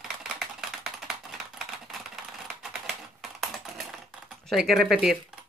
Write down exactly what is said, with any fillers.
O sea, hay que repetir.